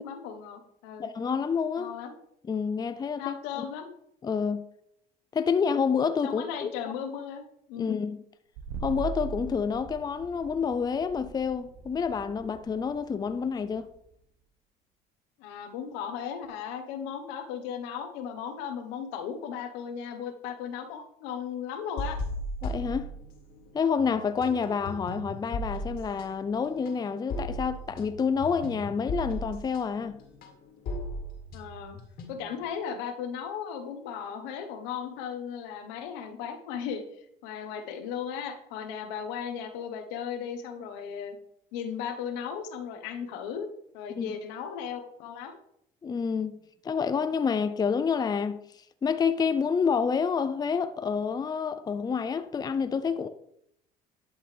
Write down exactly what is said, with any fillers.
Mắm bò ngọt, ờ. Dạ, ngon lắm luôn á. Ngon lắm. Ừm, nghe thấy thấy Rau cơm lắm. Ừ. Thế tính ra hôm bữa tôi Xong cũng bữa nay trời mưa mưa. Ừm. Ừm. Hôm bữa tôi cũng thử nấu cái món bún bò Huế mà fail. Không biết là bà nó bà thử nấu nó thử món món này chưa? À, bún bò Huế hả? Cái món đó tôi chưa nấu, nhưng mà món đó là món tủ của ba tôi nha. Ba ba tôi nấu món ngon lắm luôn á. Vậy hả? Thế hôm nào phải qua nhà bà hỏi hỏi ba bà xem là nấu như thế nào chứ, tại sao? Tại vì tôi nấu ở nhà mấy lần toàn fail à. Ờ, tôi cảm thấy là ba tôi nấu bún bò Huế còn ngon hơn là mấy hàng quán ngoài ngoài ngoài tiệm luôn á. Hồi nào bà qua nhà tôi bà chơi đi, xong rồi nhìn ba tôi nấu xong rồi ăn thử rồi Ừ. về nấu theo, ngon lắm. Ừ, chắc vậy quá, nhưng mà kiểu giống như là mấy cái cái bún bò Huế ở Huế ở ở ngoài á tôi ăn thì tôi thấy cũng